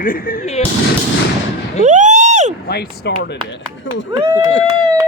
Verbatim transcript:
Wife started it.